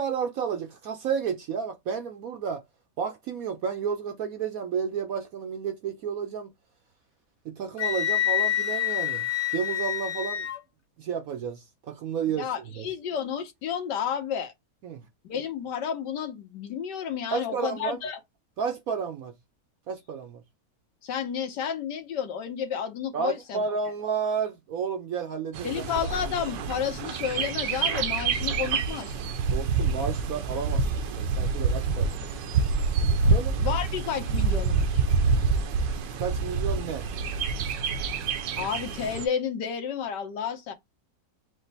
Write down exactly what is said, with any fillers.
artı alacak. Kasaya geç ya. Bak benim burada vaktim yok. Ben Yozgat'a gideceğim. Belediye başkanı, milletvekili olacağım. E, takım alacağım falan filan yani. Yemuzal'la falan şey yapacağız. Takımları yarışacağız. Ya iyi diyorsun, hoş diyorsun da abi. Hı. Benim param buna bilmiyorum yani. Kaç o kadar var? Da... Kaç param var? Kaç param var? Sen ne sen ne diyorsun? Önce bir adını koy sen. Kaç param var? Oğlum gel halledelim. Delikanlı adam parasını söylemez abi. Maaşını konuşmaz. Dostum maaşla alamazsın. Sen şöyle kaç para? Söyle. Var birkaç milyon. Kaç milyon ne? Abi T L'nin değeri mi var Allah'a sen?